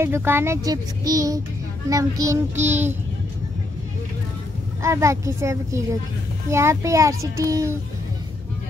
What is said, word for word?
दुकान है चिप्स की, नमकीन की और बाकी सब चीज़ों की। यहाँ पे आरसीटी